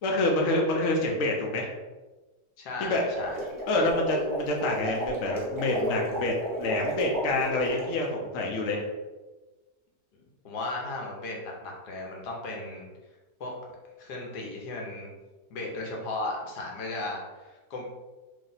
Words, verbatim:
ก็คือมันคือมันคือเสียงเบสถูกไหมใช่ที่แบบใช่เออแล้วมันจะมันจะต่างไงเป็นแบบเบสหนักเบสแหลมเบสกลางอะไรที่ยังสงสัยอยู่เลยผมว่าถ้ามันเบสหนักๆเลยมันต้องเป็นพวกเครื่องตีที่มันเบสโดยเฉพาะสายมันจะกลม